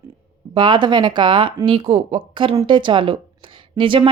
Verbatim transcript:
బాధ వెనక నీకు ఒక్కరుంటే చాలు. నిజమైన